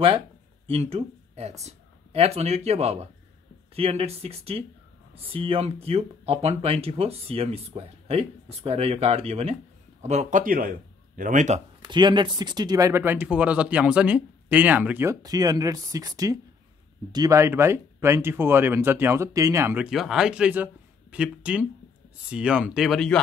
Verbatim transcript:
square into H H भनेको के भयो अब three hundred sixty CM cube अपन ट्वेंटी फोर सीएम स्क्वायर है स्क्वायर यो काट दियो भने अब कति रह्यो हेरौँ है त three hundred sixty divide by twenty four गरेर जति आउँछ नि त्यही नै हाम्रो के हो three hundred sixty divide by twenty four गऱ्यो भने जति आउँछ त्यही नै हाम्रो के हो हाइट रहेछ फिफ्टीन सीएम त्यही भएर यो